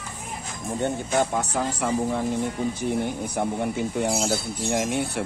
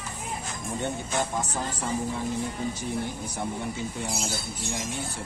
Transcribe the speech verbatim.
Kemudian kita pasang sambungan ini kunci ini, ini sambungan pintu yang ada kuncinya ini